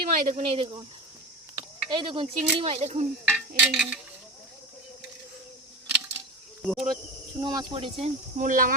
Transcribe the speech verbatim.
মাছ দেখুন, এই দেখুন, এই দেখুন চিংড়ি মাছ দেখুন, এই দেখুন পুরো চুনো মাছ পড়েছে, মোল্লা মাছ।